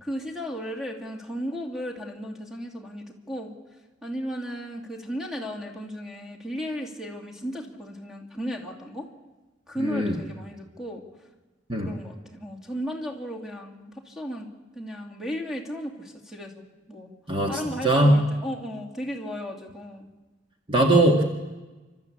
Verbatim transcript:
그 시절 노래를 그냥 전곡을 다 랜덤 재생해서 많이 듣고 아니면은 그 작년에 나온 앨범 중에 빌리 아일리시 앨범이 진짜 좋거든. 작년, 작년에 나왔던 거? 그 노래도 되게 음, 많이 듣고 그런 것 음, 같아. 어, 전반적으로 그냥 팝송은 그냥 매일매일 틀어놓고 있어, 집에서. 뭐 아, 다른 거 할 거 없을 때. 진짜? 어, 어, 되게 좋아해가지고. 나도